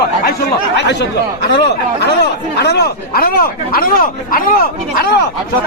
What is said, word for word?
I ষোলো I সতেরো আঠারো আঠারো আঠারো আঠারো আঠারো আঠারো আঠারো